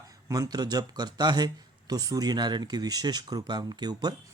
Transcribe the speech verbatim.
मंत्र जप करता है तो सूर्य नारायण की विशेष कृपा उनके ऊपर